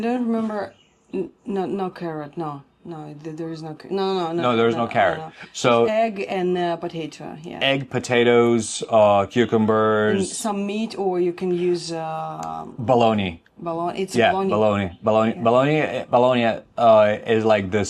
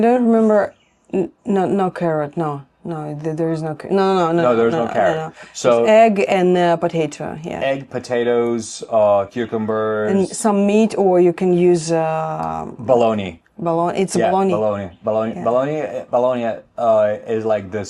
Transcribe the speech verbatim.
I don't remember. No, no carrot. No, no, there is no. No, no, no. No, there's no, no carrot. No, no. So it's egg and uh, potato. Yeah. Egg, potatoes, uh, cucumbers, and some meat, or you can use uh, bologna. Bologna. It's yeah, bologna. Bologna. Bologna. Yeah. Bologna. Bologna uh, is like this